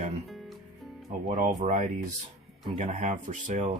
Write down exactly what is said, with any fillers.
of what all varieties I'm gonna have for sale